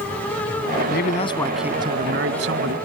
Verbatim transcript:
Maybe that's why Kate told him to marry someone